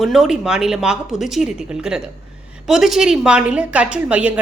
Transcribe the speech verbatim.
முன்னோடி மாநிலமாக புதுச்சேரி திகழ்கிறது. புதுச்சேரி மாநில கற்றல் மையங்கள்